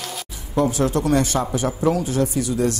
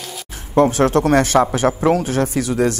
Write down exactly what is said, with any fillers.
Bom, pessoal, eu estou com minha chapa já pronta, já fiz o desenho.